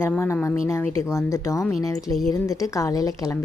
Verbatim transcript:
தினமும் நம்ம மீனா வீட்டுக்கு வந்துட்டோம். மீனா வீட்டில் இருந்துட்டு காலையில் கிளம்பி